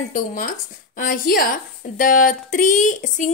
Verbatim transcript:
two marks. Uh, here the three single